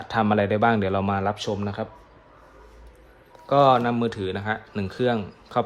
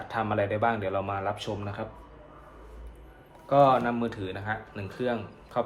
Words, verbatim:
ทำอะไรได้บ้างเดี๋ยวเรามารับชมนะครับก็นำมือถือนะครับหนึ่งเครื่องเข้า